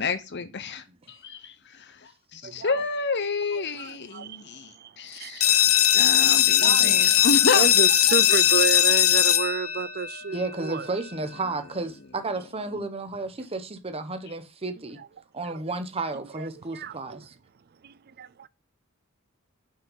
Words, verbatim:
next week. Sheesh. I'm just super glad I ain't got to worry about that shit. Yeah, because inflation is high. Because I got a friend who lives in Ohio. She said she spent one hundred fifty dollars on one child for his school supplies.